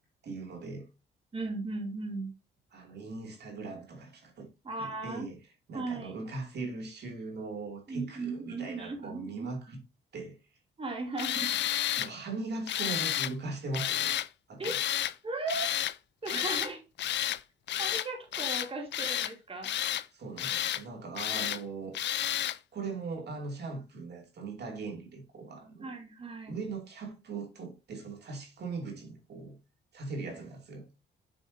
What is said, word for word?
っていうので、うんうんうん、あのインスタグラムとか TikTok でなんかあの浮かせる収納テクみたいなのを見まくって、はいはい、もう歯磨き粉も僕浮かしてますね。あとえ歯磨き粉を浮かしてるんですか？そうなんです。なんかあのこれもあのシャンプーのやつと似た原理でこうあの、はいはい、上のキャップを取ってその差し込み口にこうさせるやつなんですよ。